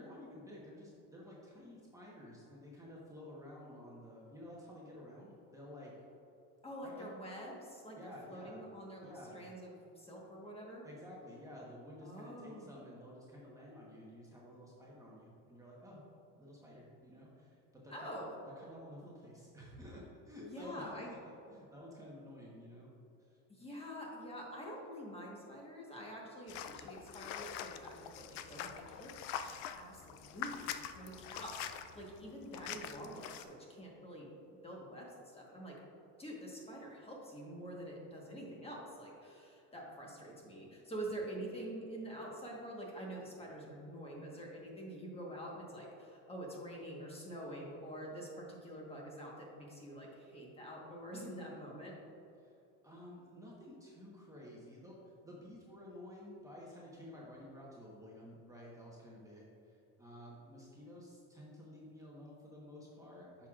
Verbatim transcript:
they're not even big. They're just, they're like tiny spiders, and they kind of float around on the, you know, that's how they get around. They'll like, oh, like their webs, like yeah, they're floating yeah, on their yeah. strands of silk or whatever. Exactly. Yeah, the wind just oh. kind of takes them, and they'll just kind of land on you, and you just have a little spider on you, and you're like, oh, little spider, you know. But they're oh. they're kind of all over the place. Yeah, so, I, that one's kind of annoying, you know. Yeah, yeah. I don't really mind spiders. I actually appreciate spiders because like even daddy walrus, which can't really build webs and stuff. I'm like, dude, this spider helps you more than it does anything else. Like, that frustrates me. So is there anything in the outside world? Like, I know the spiders are annoying, but is there anything that you go out and it's like, oh, it's raining or snowing, or this particular bug is out that makes you like hate the outdoors in that moment? Um, nothing too crazy. The, the bees were annoying, but I just had to change my running route to a William, right? That was kind of it. Um, mosquitoes tend to leave me alone for the most part. I